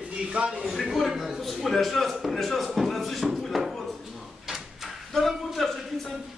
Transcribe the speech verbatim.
Grigore, spune, așa spune, așa spune, tranzici și pui la vot. Dar am votat ședința